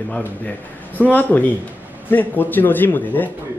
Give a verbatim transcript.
もあるんで、その後にね、こっちのジムでね、